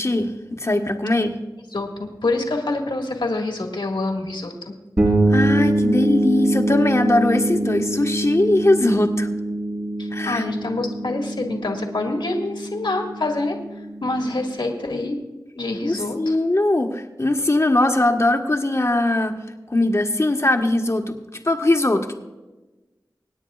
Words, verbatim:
Sair pra comer? Risoto. Por isso que eu falei pra você fazer o risoto. Eu amo risoto. Ai, que delícia. Eu também adoro esses dois, sushi e risoto. Ah, a gente tem um gosto parecido. Então, você pode um dia me ensinar a fazer umas receitas aí de risoto. Ensino, ensino. Nossa, eu adoro cozinhar comida assim, sabe? Risoto. Tipo risoto.